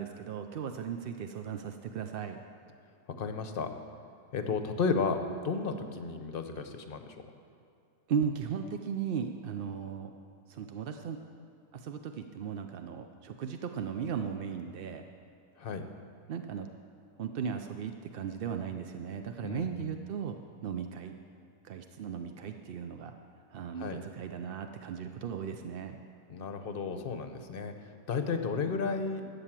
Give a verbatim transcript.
ですけど、今日はそれについて相談させてください。わかりました。えっと、例えば、どんな時に無駄遣いしてしまうんでしょう？うん、基本的にあのその友達と遊ぶ時ってもうなんかあの食事とか飲みがもうメインで、はい。なんかあの本当に遊びって感じではないんですよね。だからメインで言うと飲み会、外出の飲み会っていうのがあー無駄はい。遣いだなって感じることが多いですね。なるほど、そうなんですね。だいたいどれぐらい